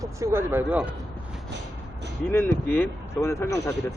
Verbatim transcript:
속 치고 가지 말고요. 미는 느낌 저번에 설명 다 드렸죠.